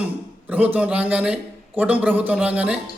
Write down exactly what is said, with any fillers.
ప్రభుత్వం రాగానే కూటమి ప్రభుత్వం రాగానే